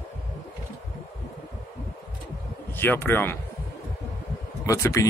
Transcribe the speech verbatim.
Я прям в оцепенении.